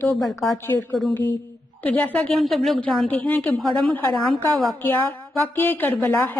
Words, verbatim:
तो बरकत शेयर करूंगी। तो जैसा कि हम सब लोग जानते हैं कि मुहर्रम हराम का वाकया वाकया करबला है।